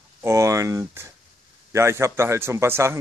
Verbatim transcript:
Und ja, ich habe da halt so ein paar Sachen